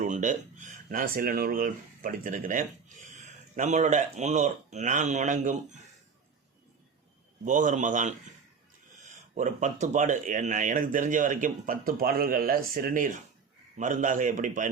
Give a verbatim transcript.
உண்டு. நான் சில நூல்கள் படித்திருக்கிறேன். நம்மளோட முன்னோர் நான் வணங்கும் போகர் மகான் ஒரு பத்து பாடு என்ன எனக்கு தெரிஞ்ச வரைக்கும் பத்து பாடல்களில் சிறுநீர் மருந்தாக எப்படி பயன்